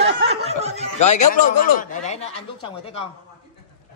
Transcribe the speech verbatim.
Rồi gấp luôn, gấp luôn. Để để nó ăn chút xong rồi tới con.